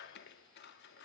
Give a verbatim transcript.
(no speech)